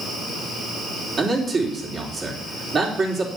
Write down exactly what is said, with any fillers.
And then two, said the officer. That brings up